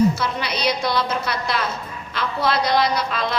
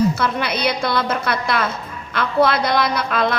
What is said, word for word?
karena ia telah berkata, "Aku adalah anak Allah."